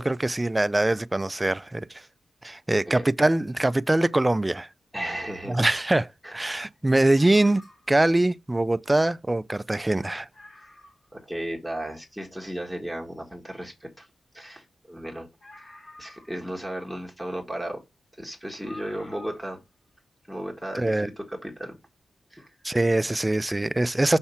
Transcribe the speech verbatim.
Creo que sí, la, la debes de conocer. Eh, eh, Eh, capital, capital de Colombia. Medellín, Cali, Bogotá o Cartagena. ok, nada, es que esto sí ya sería una falta de respeto. Bueno, es, que- es no saber dónde está uno parado. Entonces, pues sí, yo vivo en Bogotá, Bogotá, Eh, Distrito Capital. sí, sí, sí, sí. Es, esa